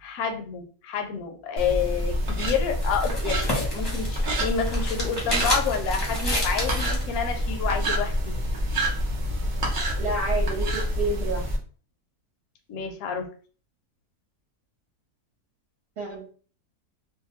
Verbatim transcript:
حجمه حجمه آه كبير اقدر يعني ممكن اتنين مثلا يشيلوه قدام بعض، ولا حجمه عادي ممكن انا اشيله عادي لوحدي؟ لا عادي ممكن تشيله لوحدك. ماشي هروح. تمام.